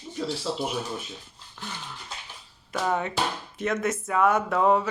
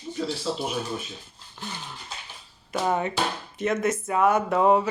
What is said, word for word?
п'ятдесят теж гроші. Так, п'ятдесят, добре.